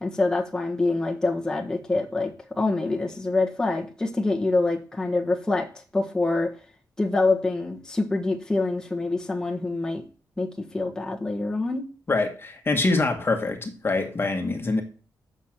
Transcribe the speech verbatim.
And so that's why I'm being like devil's advocate, like, oh, maybe this is a red flag, just to get you to like kind of reflect before developing super deep feelings for maybe someone who might make you feel bad later on. Right. And she's not perfect, right, by any means. And